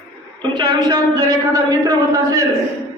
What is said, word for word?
तुमच्या आयुष्यात जर एखादा मित्र होत असेल